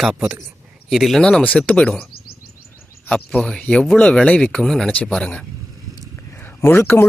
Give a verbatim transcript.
காப்பது. இது இல்லைன்னா நம்ம செத்து போயிடுவோம். அப்போது எவ்வளோ விளைவிக்கும்னு நினச்சி பாருங்கள். முழுக்க முழுக்க